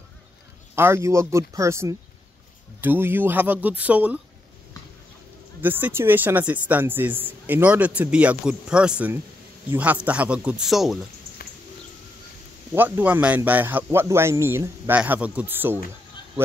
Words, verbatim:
Are you a good person? Do you have a good soul? The situation as it stands is, in order to be a good person, you have to have a good soul. What do I mean by, what do I mean by have a good soul?